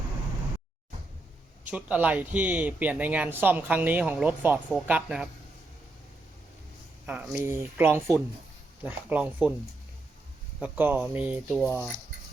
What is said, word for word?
ชุดอะไหล่ที่เปลี่ยนในงานซ่อมครั้งนี้ของรถ Ford Focus นะครับมีกรองฝุ่นนะกรองฝุ่นแล้วก็มีตัว